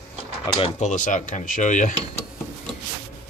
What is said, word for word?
I'll go ahead and pull this out and kind of show you.